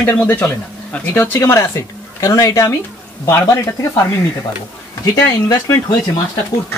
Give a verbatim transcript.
এর মধ্যে চলে না, এটা হচ্ছে কি আমার অ্যাসেট, কেননা এটা আমি বারবার এটা থেকে ফার্মিং নিতে পারবো। যেটা ইনভেস্টমেন্ট হয়েছে মাছটা করতে,